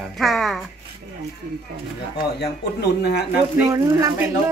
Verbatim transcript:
ค่ะแล้วก็ยังอุดหนุนนะฮะอุดหนุนน้ำพริก